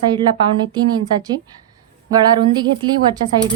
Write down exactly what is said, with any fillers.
साईडला पावणे तीन इंचाची गळा रुंदी घेतली, वरच्या साईड